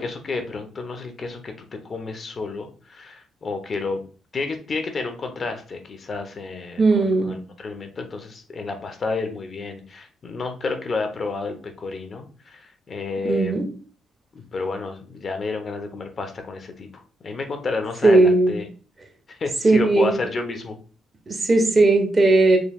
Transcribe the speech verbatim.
queso que de pronto no es el queso que tú te comes solo, o que lo tiene que, tiene que tener un contraste quizás eh, con, con Mm, algún otro alimento, entonces en la pasta va a ir muy bien. No creo que lo haya probado el pecorino, eh, ujú. pero bueno, ya me dieron ganas de comer pasta con ese tipo. Ahí me contarás más Sí, adelante si lo puedo hacer sí, yo mismo. sí, sí, te,